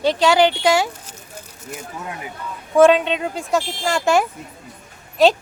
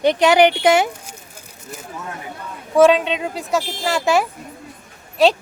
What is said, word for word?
ये क्या रेट का है? ये four hundred four hundred rupees का कितना आता है? एक